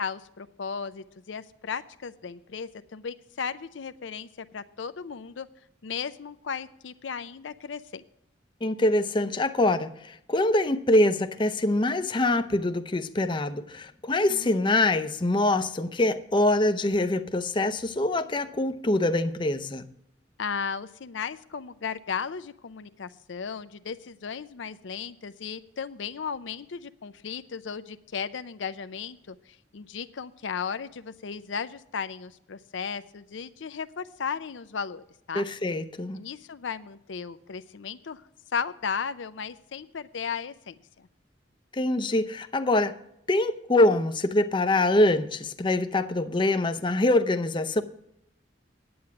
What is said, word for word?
Os propósitos e as práticas da empresa também servem de referência para todo mundo, mesmo com a equipe ainda crescendo. Interessante. Agora, quando a empresa cresce mais rápido do que o esperado, quais sinais mostram que é hora de rever processos ou até a cultura da empresa? Ah, os sinais como gargalos de comunicação, de decisões mais lentas e também o aumento de conflitos ou de queda no engajamento indicam que é a hora de vocês ajustarem os processos e de reforçarem os valores, tá? Perfeito. Isso vai manter o crescimento saudável, mas sem perder a essência. Entendi. Agora, tem como se preparar antes para evitar problemas na reorganização?